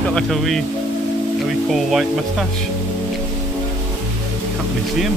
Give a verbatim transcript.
Got like a wee, a wee cool white moustache. Can't really see him.